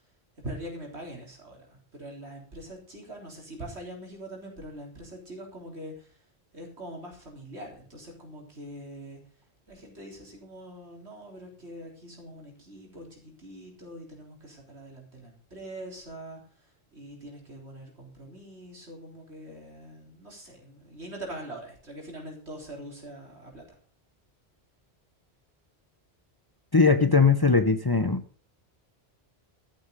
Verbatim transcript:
esperaría que me paguen esa hora. Pero en las empresas chicas, no sé si pasa allá en México también, pero en las empresas chicas como que es como más familiar. Entonces como que la gente dice así como, no, pero es que aquí somos un equipo chiquitito y tenemos que sacar adelante la empresa y tienes que poner compromiso, como que, no sé. Y ahí no te pagan la hora extra, que finalmente todo se reduce a, a plata. Sí, aquí también se le dice